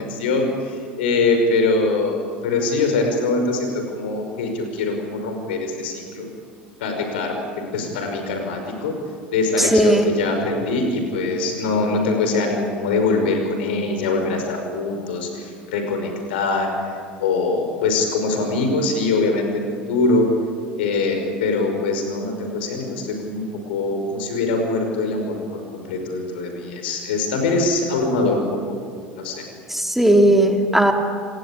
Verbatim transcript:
Eh, pero, pero sí, o sea, en este momento siento como que yo quiero como romper este ciclo ca- de karma, de, pues para mí karmático, de esta lección que Sí, ya aprendí y pues no, no tengo ese ánimo como de volver con ella, volver a estar juntos, reconectar o pues como su amigo, sí, obviamente en un futuro, eh, pero pues no, no tengo ese ánimo, estoy como un poco, como si hubiera muerto el amor por completo dentro de mí. Es, es, también es abrumador un poco, no sé. sí.